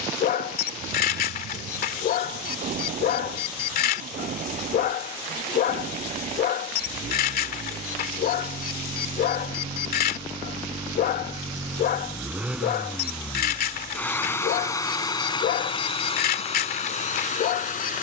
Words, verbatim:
(no speech)